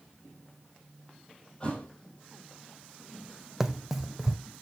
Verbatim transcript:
(no speech)